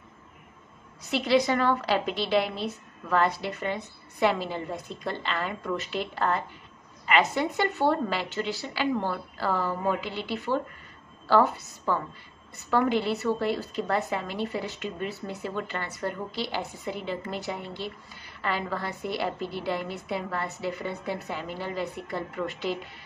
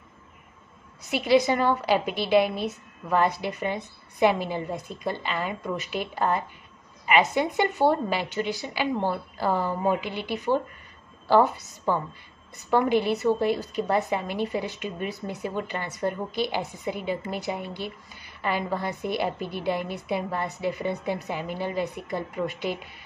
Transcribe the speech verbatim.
Secretion of epididymis, vas deferens, seminal vesicle and prostate are essential for maturation and motility for of sperm. Sperm release हो गए, उसके बाद seminiferous tubules में से वो transfer होके एसेसरी डक्ट में जाएंगे एंड वहाँ से epididymis, then vas deferens, then seminal vesicle, prostate